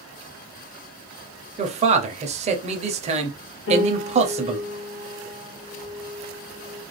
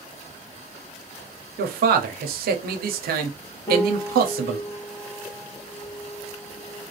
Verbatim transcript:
Your father has set me this time an impossible